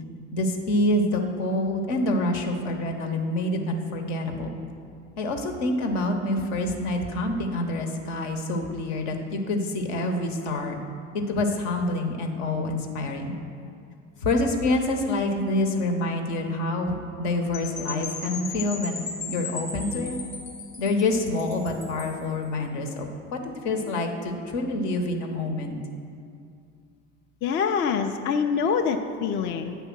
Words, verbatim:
The speed, the cold, and the rush of adrenaline made it unforgettable. I also think about my first night camping under a sky so clear that you could see every star. It was humbling and awe-inspiring. First experiences like this remind you how diverse life can feel when you're open to it. They're just small but powerful reminders of what it feels like to truly live in a moment. Yes, I know that feeling.